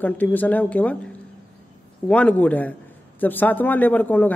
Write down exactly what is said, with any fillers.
Contribution है वो केवल वन गुड है। जब सातवां लेबर को हम लोग